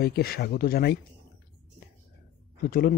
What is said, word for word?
সবাইকে স্বাগত জানাই। তো চলুন